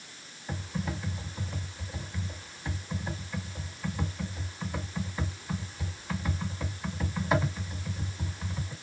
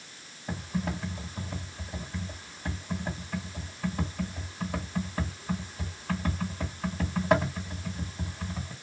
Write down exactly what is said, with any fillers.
(no speech)